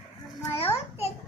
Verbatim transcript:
Malutik